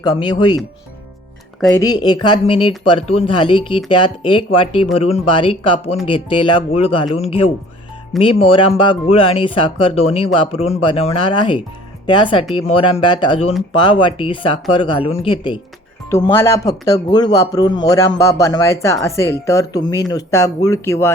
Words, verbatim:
कमी होईल. कैरी एखाद मिनिट परतून झाली की त्यात एक वाटी भरून बारीक कापून घेतलेला गूळ घालून घेऊ. मी मोरांबा गूळ आणि साखर दोन्ही वापरून बनवणार आहे. त्यासाठी मोरांब्यात अजून पाव वाटी साखर घालून घेते. तुम्हाला फक्त गूळ वापरून मोरांबा बनवायचा असेल तर तुम्ही नुसता गूळ किंवा